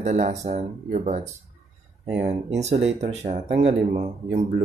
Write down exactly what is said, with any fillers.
kadalasan earbuds. Ayun, insulator siya. Tanggalin mo yung blue.